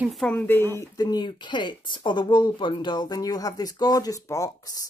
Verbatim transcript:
from the, the new kit or the wool bundle, then you'll have this gorgeous box